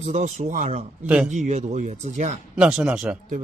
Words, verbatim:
知道俗话上，阴气越多越值钱。那是那是，对不对？